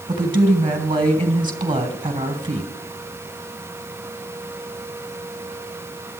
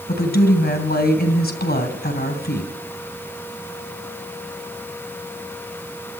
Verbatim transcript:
but the duty man lay in his blood at our feet.